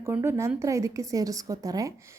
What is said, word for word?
ಕೊಂಡು ನಂತರ ಇದಕ್ಕೆ ಸೇರಿಸ್ಕೋತಾರೆ.